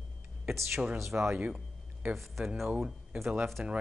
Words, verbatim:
its children's value if the node, if the left and right